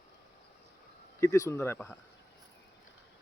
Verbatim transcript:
किती सुंदर आहे पहा.